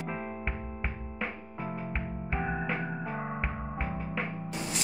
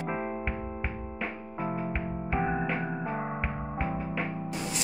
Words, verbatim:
(no speech)